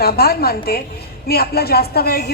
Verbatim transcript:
आभार मानते. मी आपला जास्त वेळ